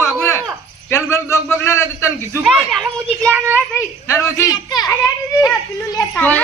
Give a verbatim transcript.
આગુરે પેલ પેલ dog bug ના લે તને કીધું કે પેલો હું દીકલાનો હે ભાઈ હેડ ઓછી અરે પેલું લે